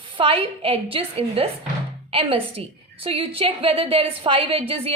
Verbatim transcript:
five edges in this M S T. So you check whether there is five edges here.